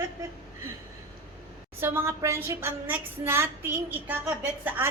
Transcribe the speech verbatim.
So mga friendship, ang next nating ikakabit sa